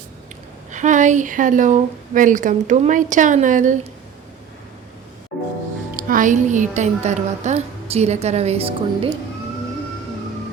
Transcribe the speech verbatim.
Hi, hello, welcome to my channel. Oil heat అయిన తర్వాత జీలకర్ర వేసుకోండి.